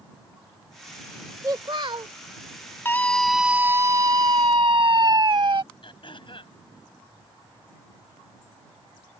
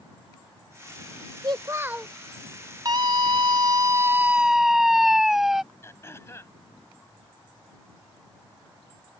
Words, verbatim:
Igual.